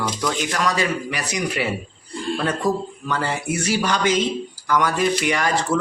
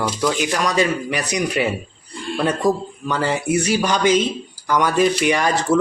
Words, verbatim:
তো এটা আমাদের মেশিন ফ্রেন্ড, মানে খুব মানে ইজিভাবেই আমাদের পেঁয়াজগুলো